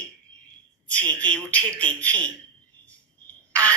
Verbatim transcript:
জেগে উঠে দেখি